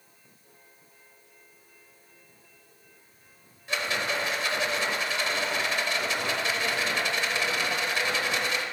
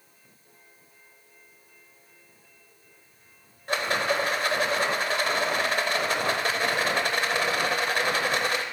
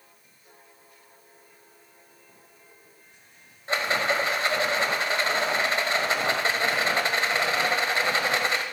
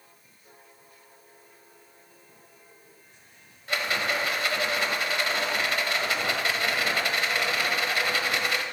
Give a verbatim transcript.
(no speech)